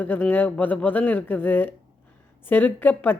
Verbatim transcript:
இருக்குதுங்க, பொத பொதன்னு இருக்குது. செருக்க பச்சை